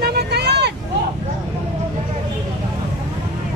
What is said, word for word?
Namatayan!